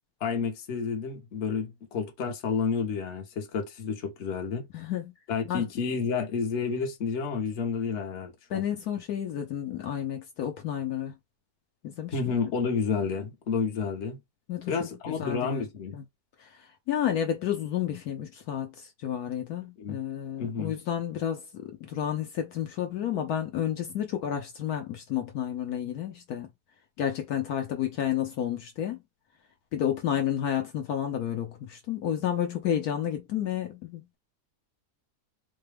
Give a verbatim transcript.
IMAX'te izledim. Böyle koltuklar sallanıyordu yani. Ses kalitesi de çok güzeldi. Belki Ben ikiyi izle, izleyebilirsin diyeceğim ama vizyonda değil herhalde şu ben an. en son şeyi izledim IMAX'te, Oppenheimer'ı. Hı İzlemiş hı, miydin? o da güzeldi. O da güzeldi. Evet, o Biraz çok ama güzeldi durağan bir film. gerçekten. Yani evet, biraz uzun bir film, üç saat civarıydı. Hı Ee, o hı. yüzden biraz durağan hissettirmiş olabilir ama ben öncesinde çok araştırma yapmıştım Oppenheimer'la ilgili. İşte gerçekten tarihte bu hikaye nasıl olmuş diye. Bir de Oppenheimer'ın hayatını falan da böyle okumuştum. O yüzden böyle çok heyecanlı gittim ve